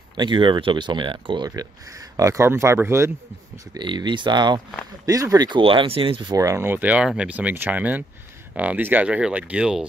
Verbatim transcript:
Thank you, whoever told me, told me that. Coiler kit. Uh, carbon fiber hood. Looks like the A V style. These are pretty cool. I haven't seen these before. I don't know what they are. Maybe somebody can chime in. Um, these guys right here are like gills.